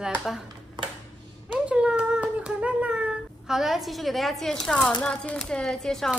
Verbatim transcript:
来吧 ，Angela， 你回来啦。好的，继续给大家介绍。那接下来介绍